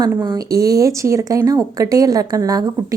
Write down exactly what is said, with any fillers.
మనము ఏ చీరకైనా ఒక్కటే రకంలాగా కుట్టి